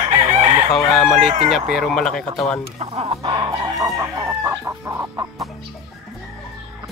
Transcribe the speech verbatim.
Ayan, mukhang uh, maliit niya pero malaki katawan.